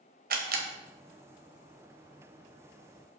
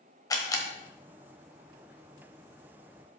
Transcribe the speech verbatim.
(no speech)